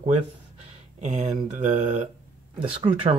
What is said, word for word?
with, and the the screw terminal